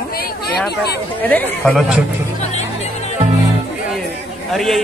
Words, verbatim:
यहाँ पर हेलो और ये